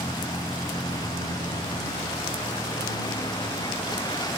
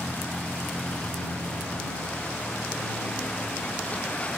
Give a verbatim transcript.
(no speech)